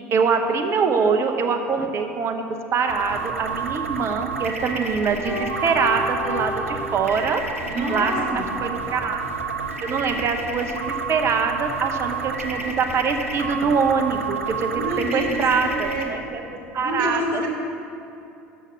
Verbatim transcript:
Eu abri meu olho, eu acordei com o ônibus parado, a minha irmã e essa menina desesperada do lado de fora, lá, acho que foi no Graça. Eu não lembro, as duas desesperadas, achando que eu tinha desaparecido no ônibus, que eu tinha sido sequestrada, tinha sido parada.